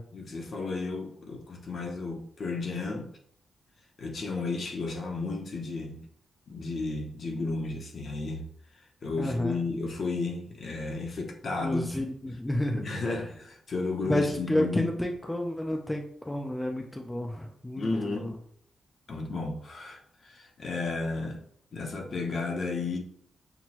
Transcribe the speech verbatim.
Do que você falou aí, eu, eu curto mais o Pearl Jam. Eu tinha um ex que gostava muito de, de, de grunge, assim, aí eu Aham. fui, eu fui é, infectado Inclusive. pelo Mas pior que grungismo. não tem como, não tem como, né? Muito bom. Muito Uhum. bom. É muito bom. É, nessa pegada aí.